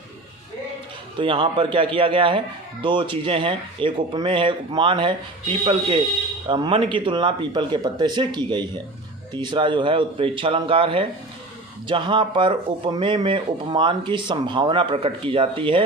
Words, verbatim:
तो यहाँ पर क्या किया गया है, दो चीज़ें हैं, एक उपमेय है, उपमान है, पीपल के मन की तुलना पीपल के पत्ते से की गई है। तीसरा जो है उत्प्रेक्षा अलंकार है, जहाँ पर उपमेय में उपमान की संभावना प्रकट की जाती है